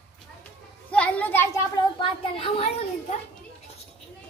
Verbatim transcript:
तो hello guys, आप लोग बात कर रहे हैं हमारे